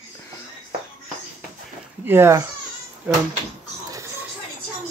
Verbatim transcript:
Yeah. Um.